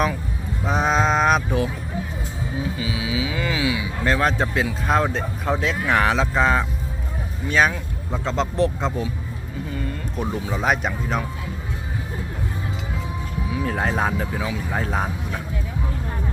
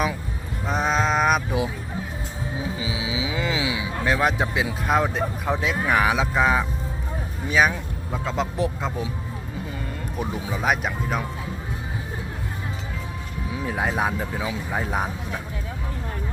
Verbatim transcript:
ปลาตัวไม่ว่าจะเป็นข้าวข้าวเด็กหงาแล้วก็เมียงแล้วก็บักบกครับผมคนลุมเราไล่จังพี่น้องมีหลายร้านเด้อพี่น้องมีหลายร้านนะ